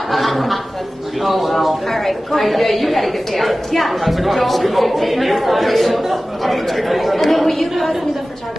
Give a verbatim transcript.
Oh, well. All right. Cool. Yeah, you gotta get that. Yeah. And then will you pass me the photography?